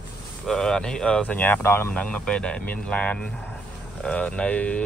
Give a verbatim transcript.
này ở nhà đó làm nắng nó về để miền Lan nơi